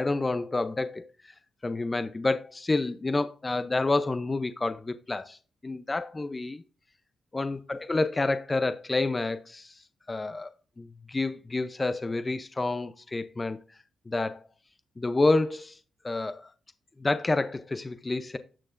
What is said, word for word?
I don't want to abduct it from humanity. But still, you know, uh, there was one movie called Whiplash. In that movie, one particular character at climax uh, give gives us a very strong statement that the world's uh, that character specifically said